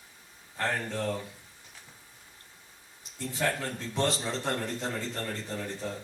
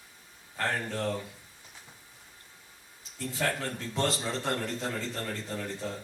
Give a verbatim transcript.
And uh, in fact, when Bigg Boss nadita, nadita, nadita, nadita, nadita,